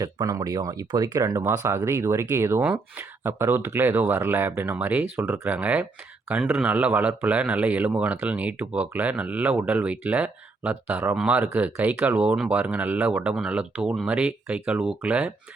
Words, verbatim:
Check பண்ண முடியும். இப்போதைக்கு ரெண்டு மாதம் ஆகுது. இது வரைக்கும் எதுவும் பருவத்துக்குள்ளே எதுவும் வரல அப்படின்ற மாதிரி சொல்லியிருக்கிறாங்க. கன்று நல்ல வளர்ப்பில், நல்ல எலும்பு கணத்தில், நீட்டு போக்கில், நல்ல உடல் வெயிட்டில் நல்லா தரமாக இருக்குது. கை கால் ஒவ்வொன்றும் பாருங்கள், நல்ல உடம்பு நல்ல தூண் மாதிரி கை கால் ஊக்கில்